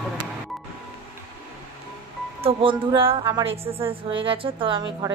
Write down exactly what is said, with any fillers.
করে। তো বন্ধুরা আমার এক্সারসাইজ হয়ে গেছে, তো আমি ঘরে